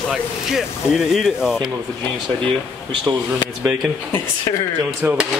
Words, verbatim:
Like shit. Eat it, eat it. Oh. Came up with a genius idea. We stole his roommate's bacon. Yes, sir. Don't tell the